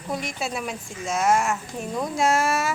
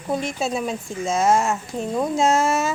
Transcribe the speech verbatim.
Kulitan naman sila. Ni Nuna.